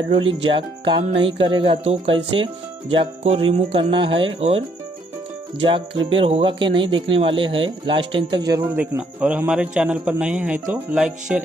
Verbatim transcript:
Hydraulic Jack काम नहीं करेगा तो कैसे जैक को रिमूव करना है और जैक रिपेयर होगा कि नहीं देखने वाले हैं। लास्ट टाइम तक जरूर देखना और हमारे चैनल पर नए हैं तो लाइक शेयर